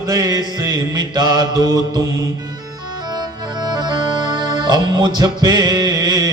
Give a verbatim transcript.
हृदय से मिटा दो तुम अब मुझ पे